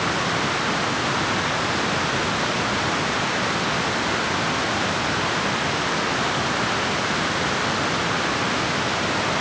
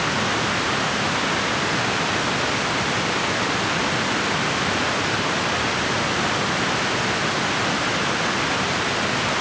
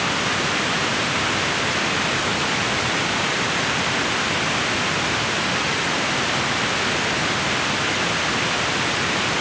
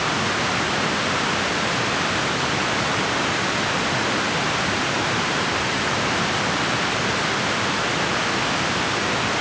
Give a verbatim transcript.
(no speech)